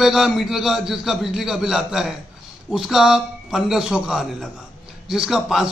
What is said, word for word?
का मीटर का जिसका बिजली का बिल आता है उसका पंद्रह सौ का आने लगा, जिसका पाँच